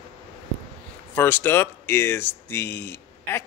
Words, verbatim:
First up is the